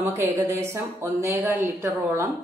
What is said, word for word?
നമുക്ക് ഏകദേശം ഒന്നേകാൽ ലിറ്ററോളം